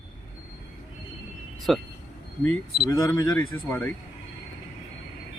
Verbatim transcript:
Sir मी सुभेदार major S S वाडाई.